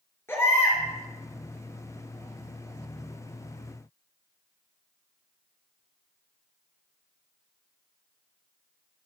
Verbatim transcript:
(no speech)